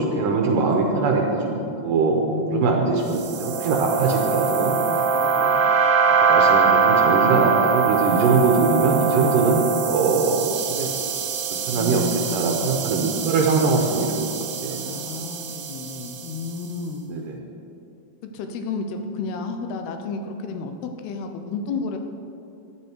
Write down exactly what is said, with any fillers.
그렇게 하면 좀 마음이 편하겠다 정도 그러면 안 되시거든요. 혹시나 아파지더라도 말씀하신 것처럼 장기간 아파도 그래도 이 정도 돈이면 이 정도는 어, 불편함이 없겠다라고 생각하는 목표를 상정하시는 게 좋을 것 같아요. 네네. 그렇죠. 지금 이제 그냥 하고 나 나중에 그렇게 되면 어떻게 하고 뭉뚱그려